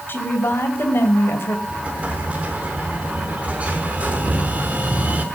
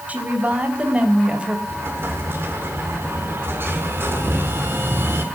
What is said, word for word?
to revive the memory of her